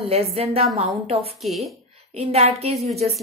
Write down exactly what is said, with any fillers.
less than the amount of k, in that case you just